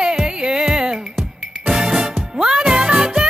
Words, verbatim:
yeah. What am I doing?